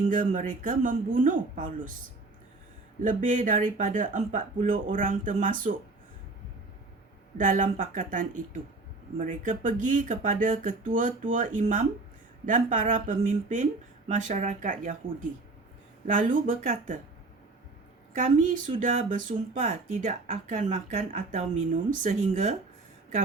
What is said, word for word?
hingga mereka membunuh Paulus. Lebih daripada empat puluh orang termasuk dalam pakatan itu. Mereka pergi kepada ketua-tua imam dan para pemimpin masyarakat Yahudi. Lalu berkata, "Kami sudah bersumpah tidak akan makan atau minum sehingga